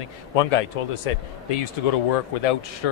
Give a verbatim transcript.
One guy told us that they used to go to work without shirts.